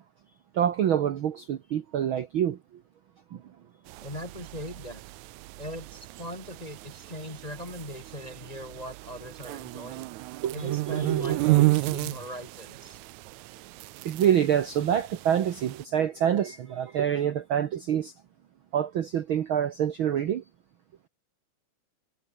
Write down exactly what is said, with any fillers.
talking about books with people like you. And I appreciate that. It's fun to take exchange recommendation and hear what others are enjoying. It expands my own reading horizons. It really does. So back to fantasy. Besides Sanderson, are there any other fantasies authors you think are essential reading?